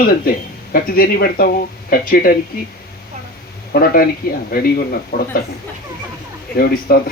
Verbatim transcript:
అంతే. కత్తి దేనికి పెడతాము? కట్ చేయడానికి, కొడటానికి. రెడీగా ఉన్నారు, కొడతాకు. దేవుడి స్తోత్రం.